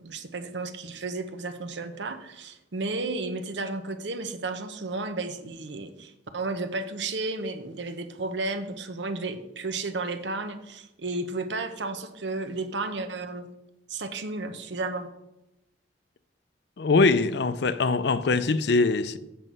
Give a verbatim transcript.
je sais pas exactement ce qu'il faisait pour que ça fonctionne pas, mais il mettait de l'argent de côté, mais cet argent souvent, eh ben, il, il, il ne devait pas le toucher, mais il y avait des problèmes, donc souvent il devait piocher dans l'épargne et il ne pouvait pas faire en sorte que l'épargne euh, s'accumule suffisamment. Oui, en fait, en, en principe, c'est, c'est